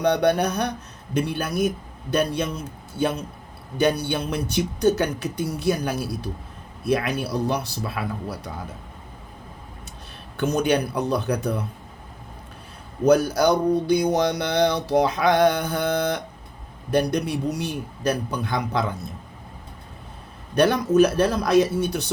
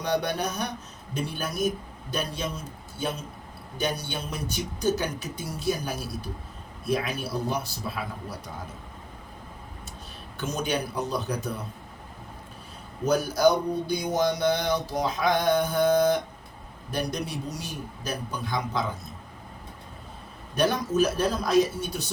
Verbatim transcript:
ma banaha, demi langit dan yang yang dan yang menciptakan ketinggian langit itu, yakni Allah Subhanahu wa taala. Kemudian Allah kata, wal ardi wa ma tahaha, dan demi bumi dan penghamparannya. Dalam dalam ayat ini tersebut